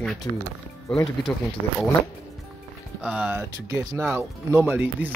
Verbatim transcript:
to we're going to be talking to the owner uh, to get now. Normally, this is